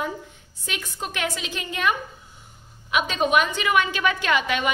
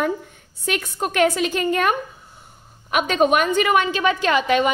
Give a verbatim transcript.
Six को कैसे लिखेंगे हम? अब देखो वन जीरो वन के बाद क्या आता है,